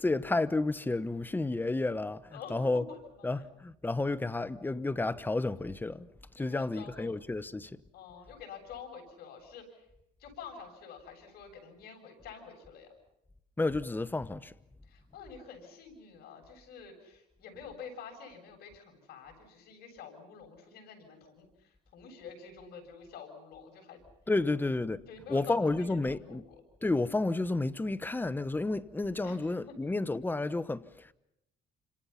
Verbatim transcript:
这也太对不起鲁迅爷爷了。然后，然后，然后又给他又又给他调整回去了，就是这样子一个很有趣的事情。哦，又给它装回去了，是就放上去了，还是说给它粘回粘回去了呀？没有，就只是放上去。哦，你很幸运啊，就是也没有被发现，也没有被惩罚，就只是一个小乌龙出现在你们同同学之中的这种小乌龙，就还对对对对对，对，没有我放回去的时候没，造成严重后果。对我放回去的时候没注意看，那个时候因为那个教堂主任迎面走过来了，就很